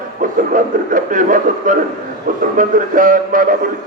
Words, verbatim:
মুসলমানদের আপনি হেফাজত করেন, মুসলমানদের জান মাল